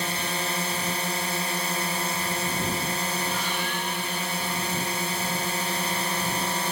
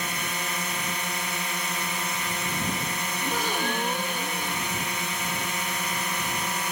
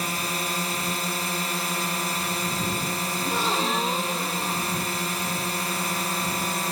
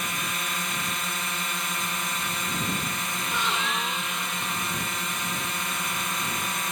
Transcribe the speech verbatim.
(no speech)